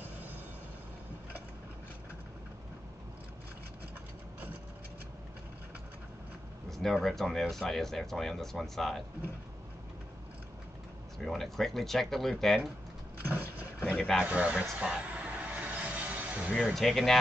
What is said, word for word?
There's no ripped on the other side, is there? It's only on this one side. So we want to quickly check the loop in, and then get back to our rip spot. Because we were taking that